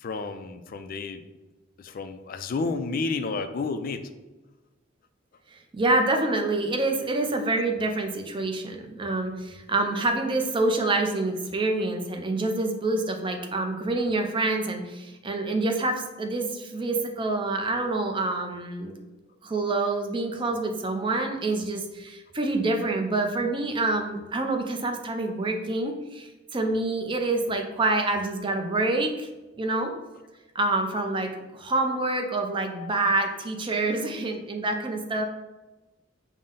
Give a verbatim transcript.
from from the from a Zoom meeting or a Google Meet. Yeah, definitely. It is. It is a very different situation. Um, um, having this socializing experience and, and just this boost of like um, greeting your friends and and and just have s- this physical. uh, I don't know. Um, close being close with someone is just pretty different. But for me, um, I don't know because I've started working. To me, it is like quite. I've just got a break. You know, um, from like homework of like bad teachers and, and that kind of stuff.